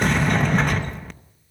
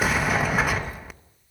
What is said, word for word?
(no speech)